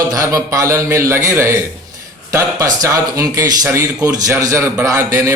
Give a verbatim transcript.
धर्म पालन में लगे रहे। तत्पश्चात उनके शरीर को जर्जर बना देने